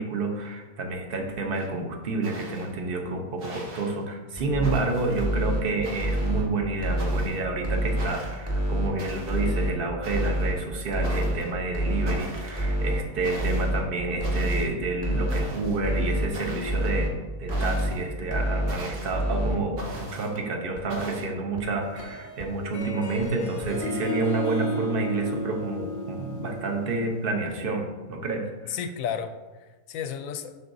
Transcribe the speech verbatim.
vehículo. También está el tema del combustible, que tengo entendido que es un poco costoso. Sin embargo, yo creo que es muy buena idea, muy buena idea ahorita que está, como bien lo dices, el auge de las redes sociales, el tema de delivery, este, el tema también este de, de lo que es Uber y ese servicio de, de taxi, este, han estado como muchos aplicativos están creciendo mucha, eh, mucho últimamente, entonces sí sería una buena forma de ingreso, pero con bastante planeación, ¿no crees? Sí, claro. Sí, eso es lo,